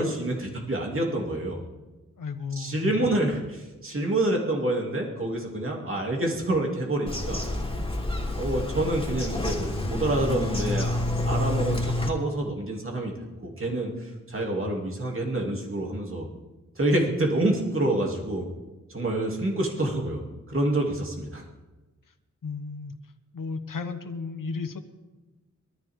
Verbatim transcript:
수 있는 대답이 아니었던 거예요. 아이고. 질문을 질문을 했던 거였는데 거기서 그냥 아 알겠어로 이렇게 해버리니까 어 저는 그냥 못 알아들었는데 알아먹은 척하고서 넘긴 사람이 됐고 걔는 자기가 말을 뭐 이상하게 했나 이런 식으로 하면서 되게 그때 너무 부끄러워가지고 정말 숨고 싶더라고요. 그런 적이 있었습니다. 음, 뭐 다양한 좀 일이 있었.